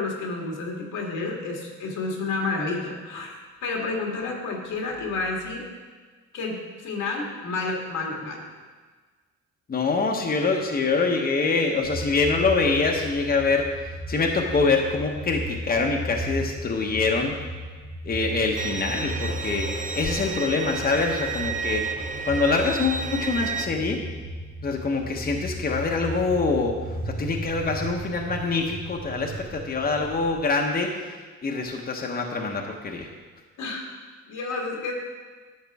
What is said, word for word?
los que nos gusta ese tipo de series, es, eso es una maravilla. Pero pregúntale a cualquiera y va a decir que el final, malo, malo, malo. No, si yo, lo, si yo lo llegué, o sea, si bien no lo veía, sí llegué a ver, sí me tocó ver cómo criticaron y casi destruyeron eh, el final, porque ese es el problema, ¿sabes? O sea, como que cuando largas mucho una serie, o sea, como que sientes que va a haber algo, o sea, tiene que va a ser un final magnífico, te da la expectativa de algo grande y resulta ser una tremenda porquería. Dios, es que